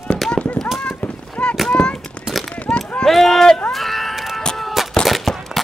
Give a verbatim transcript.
Hit!